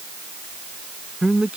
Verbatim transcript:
Turn the